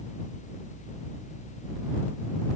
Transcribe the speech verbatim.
(no speech)